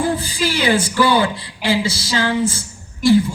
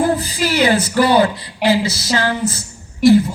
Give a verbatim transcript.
who fears God and shuns evil.